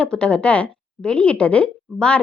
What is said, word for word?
புத்தகத்தை வெளியிட்டது பாரதி.